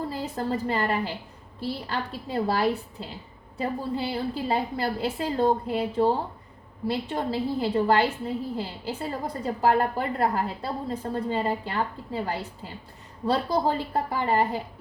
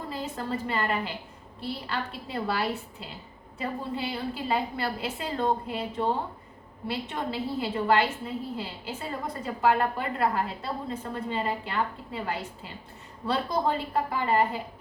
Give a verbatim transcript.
उन्हें समझ में आ रहा है कि आप कितने वाइज थे। जब उन्हें उनकी लाइफ में अब ऐसे लोग हैं जो मैच्योर नहीं है, जो वाइज नहीं है, ऐसे लोगों से जब पाला पड़ रहा है तब उन्हें समझ में आ रहा है कि आप कितने वाइज थे। वर्कोहोलिक का कार्ड आया है